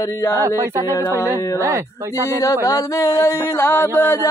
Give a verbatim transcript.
पैसा दे पहिले पैसा दे